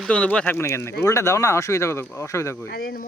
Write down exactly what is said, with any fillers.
তোমাদের বয়ে থাকবে না কেন? উল্টা দাও না, অসুবিধা অসুবিধা কই?